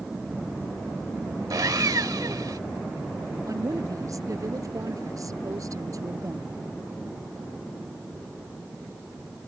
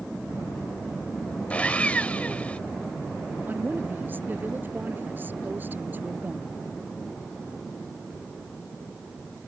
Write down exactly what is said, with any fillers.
On one of these, the village wanderers supposed him to have gone.